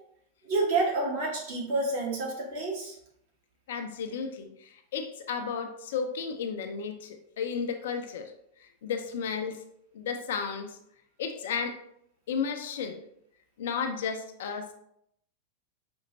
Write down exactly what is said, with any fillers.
You get a much deeper sense of the place. Absolutely. It's about soaking in the nature, in the culture, the smells, the sounds. It's an immersion, not just a